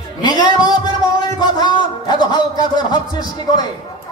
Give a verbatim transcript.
নিজের বাপের মনের কথা এত হালকা করে ভাবছিস কি করে?